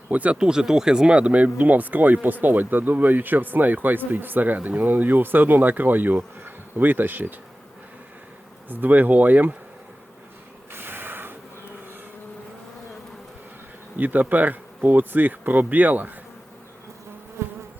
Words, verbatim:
Оця теж трохи з медом, я думав з краю поставити, та думаю, чорт з нею, хай стоїть всередині. Його все одно на краю витащить. Здвигаємо. І тепер по оцих пробілах